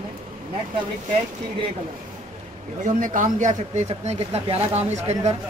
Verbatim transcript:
Net fabric है steel grey colour. ये जो हमने काम दिया सकते सकते हैं कितना प्यारा काम है इसके अंदर।